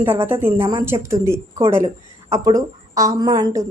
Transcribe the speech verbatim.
తర్వాత తిందామని చెప్తుంది కోడలు. అప్పుడు ఆ అమ్మ అంటుంది,